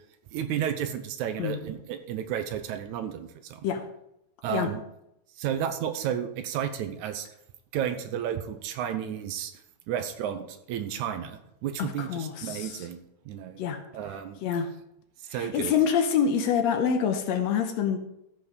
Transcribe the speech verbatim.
It'd be no different to staying in a in, in a great hotel in London, for example. Yeah. Um, yeah. So that's not so exciting as going to the local Chinese restaurant in China, which would be just amazing, you know. Yeah. Um, yeah. So good. It's interesting that you say about Lagos, though. My husband